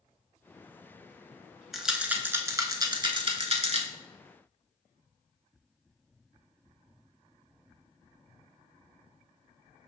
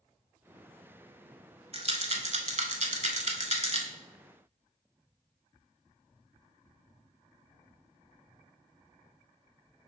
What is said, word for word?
(no speech)